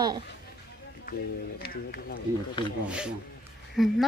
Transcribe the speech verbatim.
Ừ.